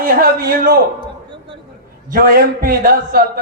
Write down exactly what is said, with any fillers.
यहाँ भी ये लोग जो एम पी दस साल तक